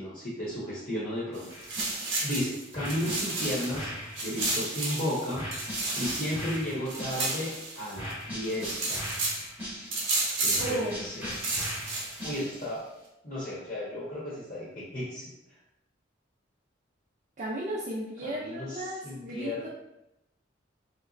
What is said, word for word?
Si te sugestiono de pronto. Dice, camino sin piernas, grito sin boca y siempre llego tarde a la fiesta. Uy, esto está, no sé, o sea, yo creo que sí está difícil. Camino sin piernas, sin grito.